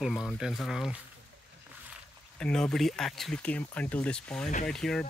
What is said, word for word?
mountains around, and nobody actually came until this point right here.